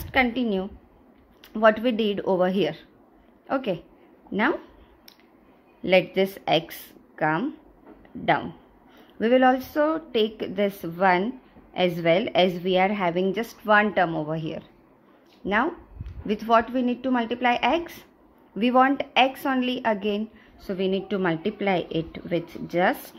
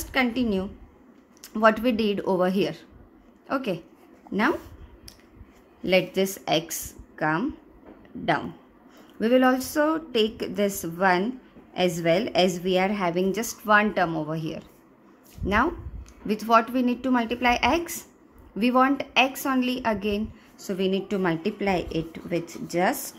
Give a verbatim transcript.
continue what we did over here. Okay, now let this x come down. We will also take this one as well, as we are having just one term over here. Now with what we need to multiply x? We want x only again, so we need to multiply it with just